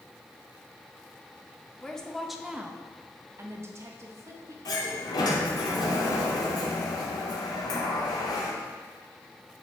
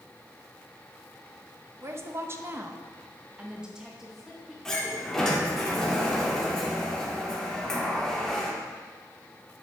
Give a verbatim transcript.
Where's the watch now? And the detective flipped